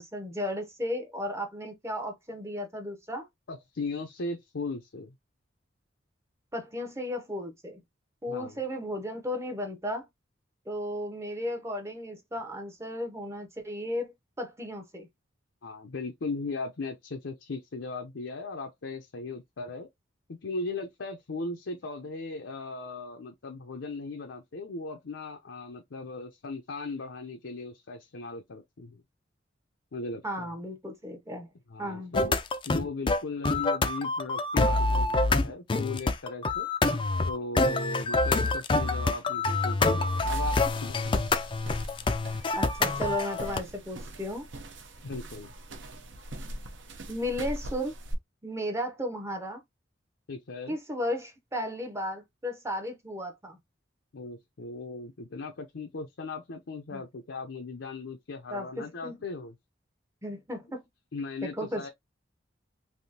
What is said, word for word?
Sir जड़ से, और आपने क्या ऑप्शन दिया था दूसरा? पत्तियों से, फूल से। पत्तियों से या फूल से? फूल हाँ। से भी भोजन तो नहीं बनता, तो मेरे अकॉर्डिंग इसका आंसर होना चाहिए पत्तियों से। हाँ बिल्कुल ही आपने अच्छे से ठीक से जवाब दिया है और आपका ये सही उत्तर है, क्योंकि मुझे लगता है फूल से पौधे आ, मतलब भोजन नहीं बनाते, वो अपना आ, मतलब संतान बढ़ाने के लिए उसका इस्तेमाल करते हैं, मुझे लगता है। हाँ बिल्कुल सही कहा है। हाँ हाँ तो वो बिल्कुल रिप्रोडक्टिव है फूल एक तरह से, तो मतलब इसका सही जवाब आपने बिल्कुल दिया। अब आप अच्छा चलो मैं तुम्हारे से पूछती हूँ। बिल्कुल। मिले सुर मेरा तुम्हारा ठीक है। किस वर्ष पहली बार प्रसारित हुआ था? ओहो, इतना कठिन क्वेश्चन आपने पूछा, तो क्या आप मुझे जानबूझ के हराना चाहते हो? मैंने देखो तो कुछ शायद